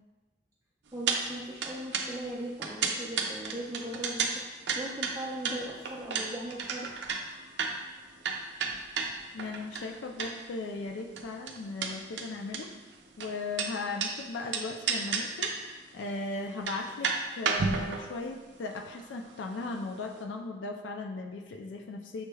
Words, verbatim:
ومش مفيش أي مشكلة يا ريت عملتي جدا، يا ريت مجرد ممكن فعلا ده يأثر أو يعمل فرق. يعني شايفة بجد يا ريت فعلا لو كده نعمله. وهنشوف بقى دلوقتي لما نقفل أه هبعتلك شوية أبحاث أنا كنت عاملاها عن موضوع التنمر ده وفعلا بيفرق ازاي في نفسية